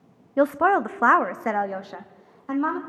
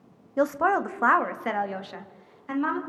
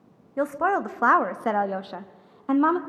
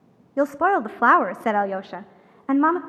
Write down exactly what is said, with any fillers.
"You'll spoil the flowers," said Alyosha, "and Mamma..."